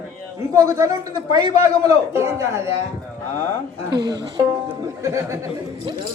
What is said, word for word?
ఇంకొక చోట ఉంటుంది పై భాగంలో.